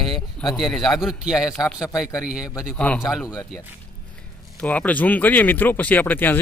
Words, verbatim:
અત્યારે જાગૃત થયા છે, સાફ સફાઈ કરી છે, બધું કામ ચાલુ છે અત્યારે. તો આપણે ઝૂમ કરીએ મિત્રો, પછી આપણે ત્યાં